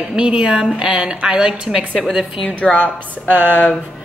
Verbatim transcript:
medium, and I like to mix it with a few drops of